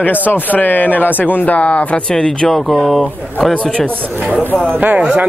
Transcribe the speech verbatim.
Che soffre nella seconda frazione di gioco, cosa è successo? Eh,